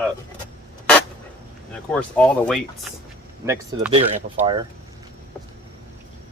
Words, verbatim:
up. And of course all the weights next to the bigger amplifier.